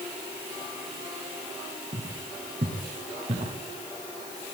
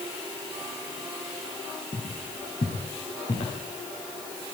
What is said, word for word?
(no speech)